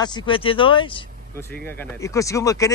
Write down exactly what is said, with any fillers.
cinquenta e dois. Consegui a caneta. E conseguiu uma caneta.